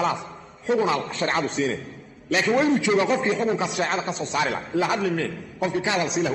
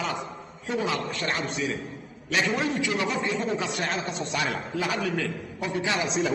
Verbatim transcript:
خلاص حكمنا شريعه سينه لكن وين جوجا قفكي حكمك الشريعه كسو صار لا لا هاد لمين قفكي كهدل سيله